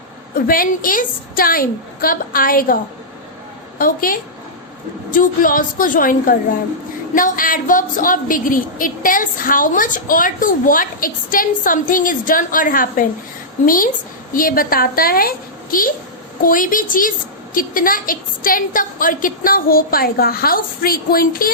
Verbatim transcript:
when is time, कब आएगा. Okay, two clause को ज्वाइन कर रहा है. Now adverbs of degree, it tells how much or to what extent something is done or happened. Means ये बताता है कि कोई भी चीज कितना एक्सटेंट तक और कितना हो पाएगा. How frequently